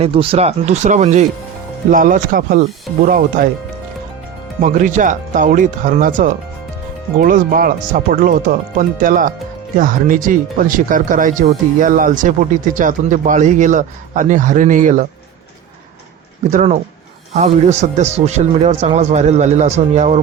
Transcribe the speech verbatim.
दुसरा दुसरा म्हणजे लालच का फल बुरा होता है. मगरीच्या तावडीत हरणाचं गोळच बाळ सापडलं होतं, पण त्याला त्या हरणीची पण शिकार करायची होती. या लालसेपोटी त्याच्या हातून ते बाळही गेलं आणि हरणही गेलं. मित्रांनो, हा व्हिडिओ सध्या सोशल मीडियावर चांगलाच व्हायरल झालेला असून यावर